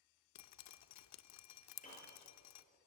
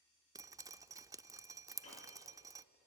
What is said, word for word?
(no speech)